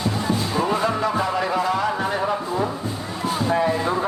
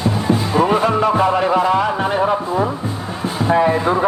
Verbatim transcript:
প্রচন্ড খাবারে ভাড়া নামে ধরা তুন দুর্গা